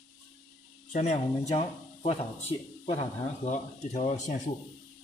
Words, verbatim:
下面我们将波塔器、波塔盘和这条线束